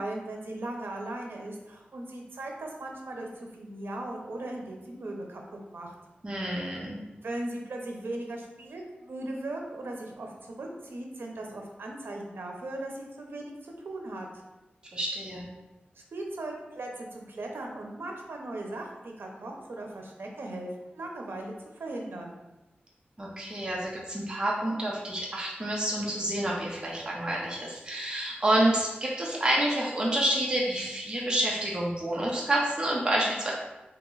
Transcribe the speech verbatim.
wenn sie lange alleine ist und sie zeigt das manchmal durch zu viel Miauen oder indem sie Möbel kaputt macht. Hm. Wenn sie plötzlich weniger spielt, müde wird oder sich oft zurückzieht, sind das oft Anzeichen dafür, dass sie zu wenig zu tun hat. Verstehe. Spielzeug, Plätze zum Klettern und manchmal neue Sachen wie Kartons oder Verstecke helfen, Langeweile zu verhindern. Okay, also gibt es ein paar Punkte, auf die ich achten müsste, um zu sehen, ob ihr vielleicht langweilig ist. Und gibt es eigentlich auch Unterschiede, wie viel Beschäftigung Wohnungskatzen und beispielsweise